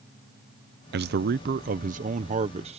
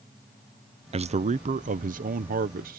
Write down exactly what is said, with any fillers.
as the reaper of his own harvest.